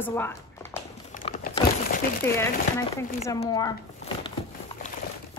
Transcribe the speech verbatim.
There's a lot. So it's a big bag, and I think these are more.